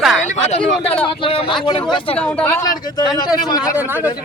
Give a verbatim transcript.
ఉండాలి.